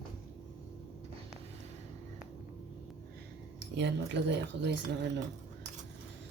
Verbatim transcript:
Yan, maglagay ako guys ng ano,